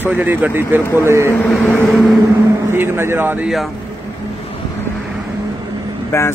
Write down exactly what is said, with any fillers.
सो जी गड्डी बिल्कुल ठीक नज़र आ रही है।